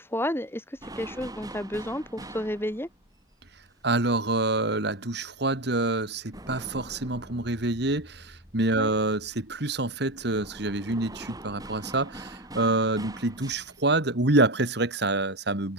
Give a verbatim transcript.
froide, est-ce que c'est quelque chose dont tu as besoin pour te réveiller? Alors, heu, la douche froide, heu, c'est pas forcément pour me réveiller, mais, Ouais. heu, c'est plus en fait, heu, parce que j'avais vu une étude par rapport à ça, heu, donc les douches froides oui après c'est vrai que ça ça me